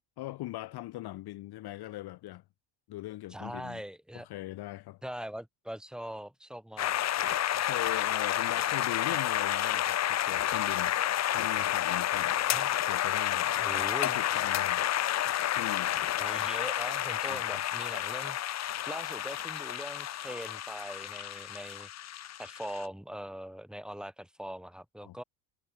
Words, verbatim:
เพราะว่าคุณบาสทำสนามบินใช่ไหมก็เลยแบบอยากดูเรื่องเกี่ยวกับใชเครื่องบินโอ่เคได้ครับใช่วัดวัดชอบชอบมากเคยเออคุณบาสเคยดูเรื่องอะไรมาบ้างครับที่เกี่ยวกับเครื่องบินที่มีข่าวมีข่าวเกี่ยวกับเรื่องโอ้ที่ยติดตามบ้างอืมโอ้เยอะนะคุณต้นแบบมีหนังเรื่องล่าสุดก็เพิ่งดูเรื่องเทรนไปในในแพลตฟอร์มเอ่อในออนไลน์แพลตฟอร์มอะครับแล้วก็